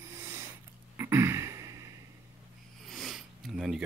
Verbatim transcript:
And then you